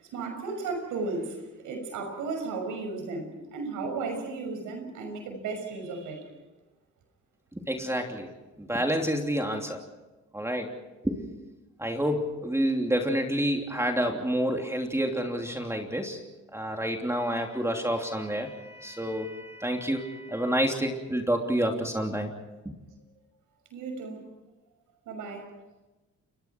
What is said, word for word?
Smartphones are tools. It's up to us how we use them and how wisely use them and make a best use of it. Exactly. Balance is the answer. All right. I hope we'll definitely had a more healthier conversation like this. Uh, right now, I have to rush off somewhere. So, thank you. Have a nice day. We'll talk to you after some time. You too. Bye bye.